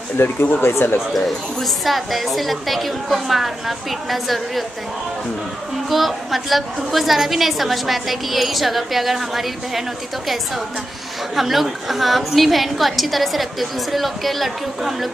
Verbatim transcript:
लड़कियों को कैसा लगता है? गुस्सा आता है, ऐसे लगता है कि उनको मारना पीटना ज़रूरी होता है। उनको मतलब उनको ज़रा भी नहीं समझ में आता है कि यही जगह पे अगर हमारी बहन होती तो कैसा होता। हम लोग हाँ अपनी बहन को अच्छी तरह से रखते, दूसरे लोग के लड़कियों को हम लोग